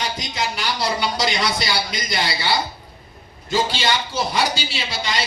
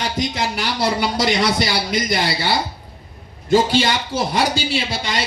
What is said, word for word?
साथी का नाम और नंबर यहाँ से आज मिल जाएगा, जो कि आपको हर दिन ये बताएगा